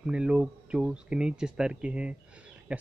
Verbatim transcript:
अपने लोग जो उसके नीचे स्तर के हैं या